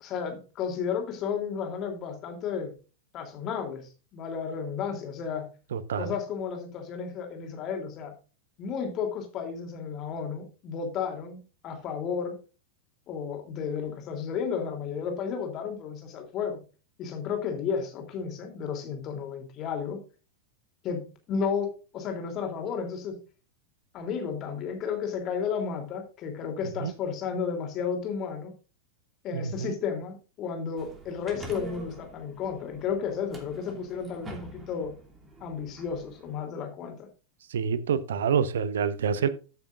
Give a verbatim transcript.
O sea, considero que son razones bastante razonables, vale la redundancia. O sea, Total. cosas como la situación en en Israel. O sea, muy pocos países en la ONU votaron a favor o de, de lo que está sucediendo. La mayoría de los países votaron por un cese al fuego. Y son creo que diez o quince de los ciento noventa y algo que no, o sea, que no están a favor. Entonces, amigo, también creo que se cae de la mata, que creo que estás Ujú, forzando demasiado tu mano en este ujú. sistema cuando el resto del mundo está tan en contra. Y creo que es eso, creo que se pusieron tal vez un poquito ambiciosos o más de la cuenta. Sí, total, o sea, ya, ya se